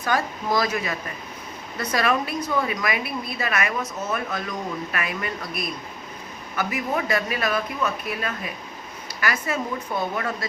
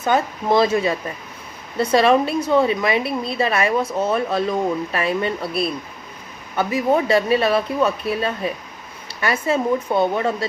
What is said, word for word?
साथ मर्ज हो जाता है. The surroundings were reminding me that I was all alone time and again. अभी वो डरने लगा कि वो अकेला है. As I moved forward on the